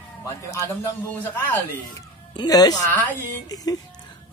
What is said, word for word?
Pati alam ng buong sakali. Yes. Mahayig.